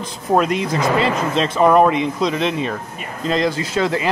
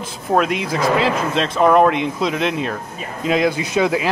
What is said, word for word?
For these expansion decks are already included in here. Yeah. You know, as you showed the